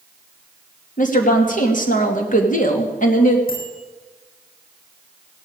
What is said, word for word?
Mister Bonteen snarled a good deal, and the new